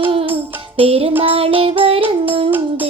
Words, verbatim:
പെരുന്നാള് വരുന്നുണ്ട്.